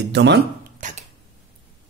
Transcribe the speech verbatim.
বিদ্যমান থাকে।